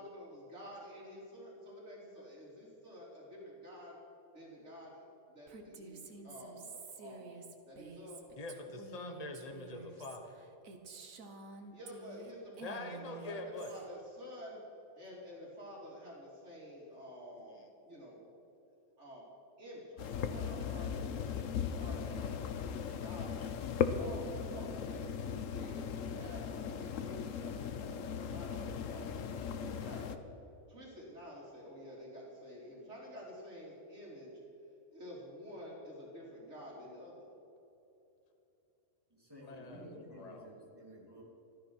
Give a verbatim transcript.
was God and his son. So let me ask you something. Is this son a different God than the God that producing uh, some serious uh, bass? Yeah, but the son bears the image of the father. It's Sean. Yeah, but here's the that ain't no yeah, but the son and, and the father have the same, uh, you know, uh, image. Twist it now and say, oh yeah, they got the same image. How they got the same image if one is a different God than the other? The same image in the book.